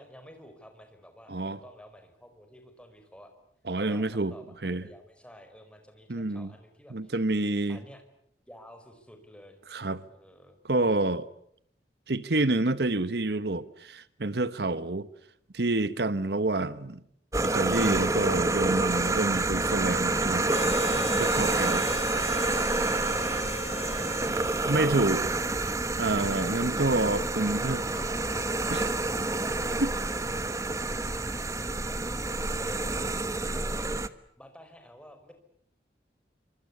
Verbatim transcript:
ยังไม่ถูกครับหมายถึงแบบว่าอ๋อถูกต้องแล้วหมายถึงข้อมูลที่คุณต้นวิเคราะห์อะอ๋อยังแต่ว่าไม่ถูกคำตอบโอเค อะอาจจะยังไม่ใช่เออมันจะมีอืมแถวๆอันนึงที่แบบมันจะมีอันเนี้ยยาวสุดๆเลยครับเออก็อีกที่หนึ่งน่าจะอยู่ที่ยุโรปเป็นเทือกเขาที่กั้นระหว่างอิตาลีแล้วก็เยอรมันแล้วก็มีสวิตเซอร์แลนด์เป็นเทือกเขาแอลป์ไม่ถูกอ่างั้นก็เป็นเทือกเออบ้านใต้ให้เอาว่าไม่